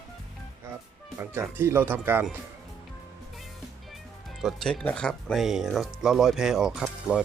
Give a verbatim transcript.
ครับหลังจากที่เราทำการตรวจเช็คนะครับนี่เราเราลอยแพออกครับลอย